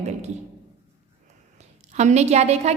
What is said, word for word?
Angle की। हमने क्या देखा